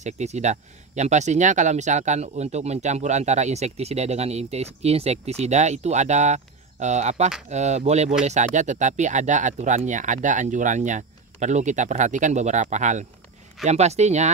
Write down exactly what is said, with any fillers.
insektisida. Yang pastinya kalau misalkan untuk mencampur antara insektisida dengan insektisida itu ada eh, apa boleh-boleh eh, saja, tetapi ada aturannya, ada anjurannya. Perlu kita perhatikan beberapa hal. Yang pastinya